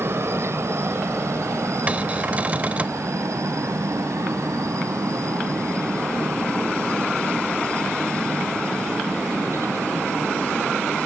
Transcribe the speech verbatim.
(no speech)